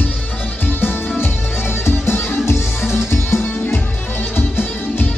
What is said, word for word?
(no speech)